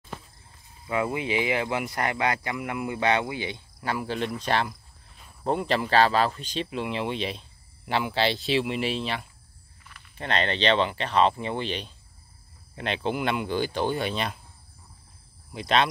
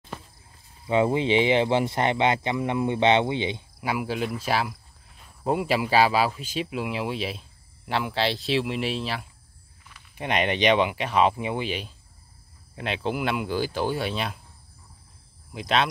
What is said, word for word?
Rồi quý vị, bonsai ba trăm năm mươi ba quý vị, năm cây linh sam, bốn trăm k bao phí ship luôn nha quý vị. năm cây siêu mini nha. Cái này là gieo bằng cái hộp nha quý vị. Cái này cũng năm rưỡi tuổi rồi nha. mười tám